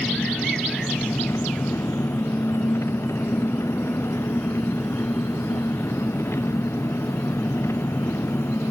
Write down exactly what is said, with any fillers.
(no speech)